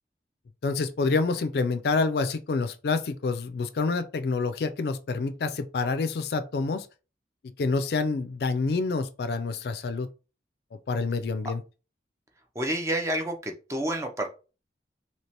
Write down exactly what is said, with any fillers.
Entonces, podríamos implementar algo así con los plásticos, buscar una tecnología que nos permita separar esos átomos y que no sean dañinos para nuestra salud o para el medio Ah, ambiente. oye, ¿y hay algo que tú en lo par